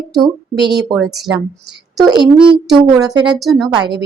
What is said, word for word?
একটু বেরিয়ে পড়েছিলাম। তো এমনি একটু ঘোরাফেরার জন্য বাইরে